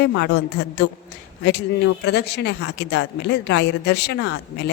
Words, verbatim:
ಮಾಡುವಂಥದ್ದು. ನೀವು ಪ್ರದಕ್ಷಿಣೆ ಹಾಕಿದ್ದಾದಮೇಲೆ ರಾಯರ ದರ್ಶನ ಆದಮೇಲೆ